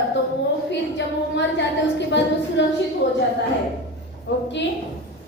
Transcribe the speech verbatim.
तो वो फिर जब वो मर जाता है उसके बाद वो सुरक्षित हो जाता है। ओके।